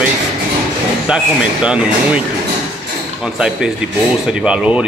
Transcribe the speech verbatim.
Está comentando muito quando sai preço de bolsa, de valores.